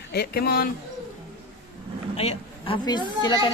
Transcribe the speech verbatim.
Ayo, come on. Ayo, Hafiz, silakan.